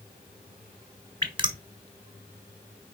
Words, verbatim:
(no speech)